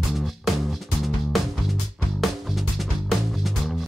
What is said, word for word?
(no speech)